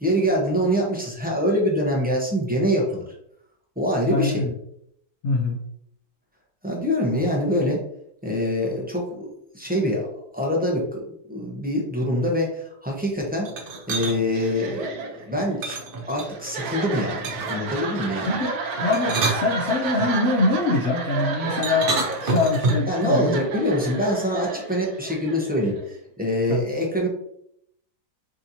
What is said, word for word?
Yeri geldiğinde onu yapmışız. Ha öyle bir dönem gelsin gene yapılır. O ayrı bir şey. Aynen. Hı hı. Ha, diyorum ya yani böyle e, çok şey bir arada bir, bir durumda ve hakikaten e, ben artık sıkıldım ya. Anlatabildim mi yani? Yani sen, sen yani ne, ne olacak? Yani mesela şu an işte Ya ne yani olacak biliyor musun? Ben sana açık ve net bir şekilde söyleyeyim. E, Tabii. Ekrem